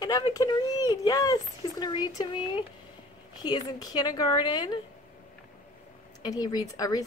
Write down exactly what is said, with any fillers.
And Evan can read. Yes, he's going to read to me. He is in kindergarten. And he reads every